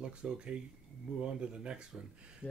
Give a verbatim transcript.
Looks okay, move on to the next one. Yeah.